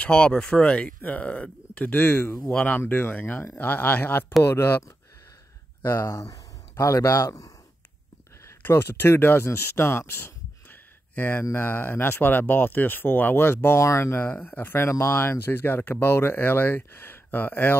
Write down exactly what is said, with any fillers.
Harbor Freight uh, to do what I'm doing. I, I, I've pulled up uh, probably about close to two dozen stumps, and uh, and that's what I bought this for. I was borrowing uh, a friend of mine's. He's got a Kubota L A uh, L